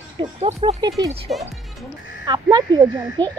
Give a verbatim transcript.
একটু প্রকৃতির ছোঁয়া। আপনার প্রিয়জনকে